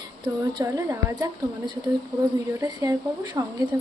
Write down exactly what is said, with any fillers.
তো চলো যাওয়া যাক, তোমাদের সাথে পুরো ভিডিওটা শেয়ার করবো, সঙ্গে